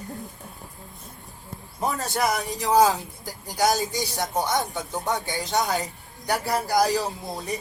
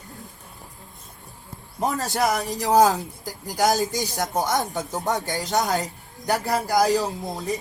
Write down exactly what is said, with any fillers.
Mao na siya ang inyong technicalities sa koan pagtubag kay usahay daghan kaayong muli